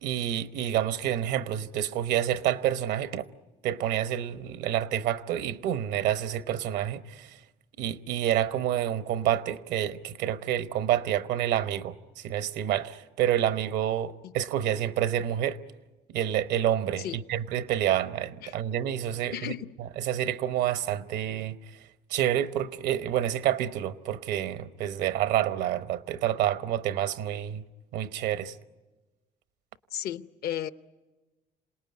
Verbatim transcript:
Y, y digamos que, un ejemplo, si te escogías ser tal personaje, ¡pum! Te ponías el, el artefacto y ¡pum! Eras ese personaje. Y, y era como de un combate que, que creo que él combatía con el amigo, si no estoy mal. Pero el amigo escogía siempre ser mujer y el, el hombre, y Sí. siempre peleaban. A a mí se me hizo ese- ese- esa serie como bastante chévere, porque, eh, bueno, ese capítulo, porque pues era raro, la verdad. Te trataba como temas muy, muy chéveres. Sí. eh,